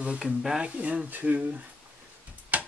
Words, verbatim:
Looking back into